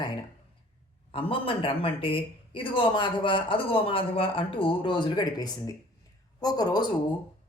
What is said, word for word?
ఆయన అమ్మమ్మని రమ్మంటే ఇదిగో మాధవ అదుగో మాధవ అంటూ రోజులు గడిపేసింది. ఒకరోజు